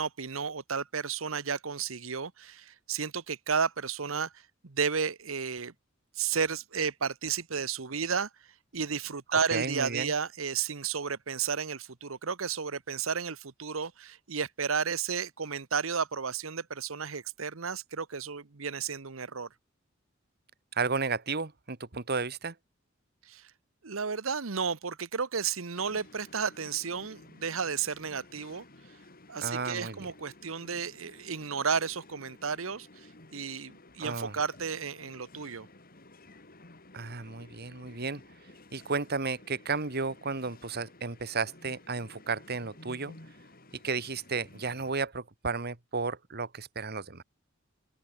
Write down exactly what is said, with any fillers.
opinó o tal persona ya consiguió. Siento que cada persona debe eh, ser eh, partícipe de su vida y disfrutar el Okey, día muy a bien. día eh, sin sobrepensar en el futuro. Creo que sobrepensar en el futuro y esperar ese comentario de aprobación de personas externas, creo que eso viene siendo un error. ¿Algo negativo en tu punto de vista? La verdad no, porque creo que si no le prestas atención, deja de ser negativo. Así Ah, que es muy como bien. cuestión de eh, ignorar esos comentarios y, y Ah, enfocarte en, en lo tuyo. ah, muy bien, muy bien. Y cuéntame, ¿qué cambió cuando empezas empezaste a enfocarte en lo tuyo y que dijiste: "Ya no voy a preocuparme por lo que esperan los demás"?